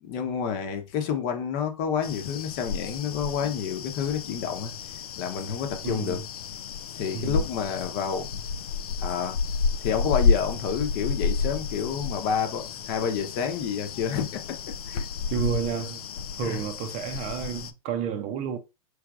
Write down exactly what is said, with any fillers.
Nhưng ngoài cái xung quanh nó có quá nhiều thứ nó xao nhãng, nó có quá nhiều cái thứ nó chuyển động á, làm mình hông có tập trung được. Ừm. Thì cái lúc Ừm. mà vào ờ, thì ông có bao giờ ông thử, kiểu, dậy sớm, kiểu, mà ba b hai ba giờ sáng gì, à, chưa? Chưa nha, thường là tôi sẽ hả, coi như là ngủ luôn.